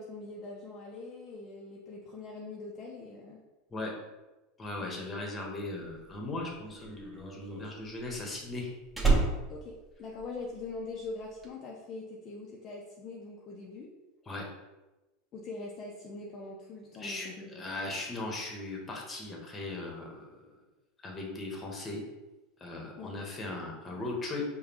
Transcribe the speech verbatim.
Son billet d'avion aller et les les premières nuits d'hôtel et heu Ouais. Ouais, ouais, j'avais réservé, heu, un mois, je pense, de dans une auberge de jeunesse à Sydney. OK, d'accord, ouais, j'allais te demander géographiquement, tu as fait tu étais où? Tu étais à Sydney donc au début? Ouais. Ou tu es resté à Sydney pendant tout le temps Je de suis de ah, je suis non, je suis parti après, heu, avec des Français, heu, on Ouais. a fait un un road trip.